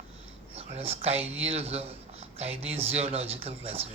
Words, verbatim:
kinesio- kinesio- kinesio- kinesio- kinesio- kinesio- kinesio-